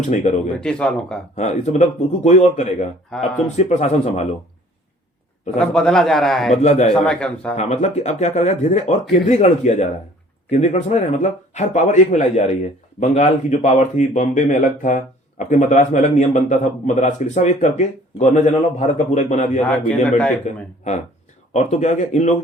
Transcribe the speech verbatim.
कुछ नहीं करोगे, ब्रिटिश वालों का। हाँ, इससे मतलब कोई और करेगा। हाँ। अब तुम सिर्फ प्रशासन संभालो, प्रशासन बदला जा रहा है, बदला जाएगा समय के अनुसार। हाँ, मतलब कि अब क्या कर रहा है, धीरे धीरे और केंद्रीकरण किया जा रहा है। केंद्रीकरण समझ रहे हैं, मतलब हर पावर एक में लाई जा रही है। बंगाल की जो पावर थी, बॉम्बे में अलग था, आपके मद्रास में अलग नियम बनता था मद्रास के लिए, सब एक करके गवर्नर जनरल ऑफ भारत का पूरा एक बना दिया गया विलियम बेंटिक। हाँ, और तो क्या गया इन लोगों